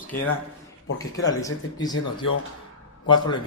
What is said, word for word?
que era, porque es que la ley setecientos quince nos dio cuatro elementos.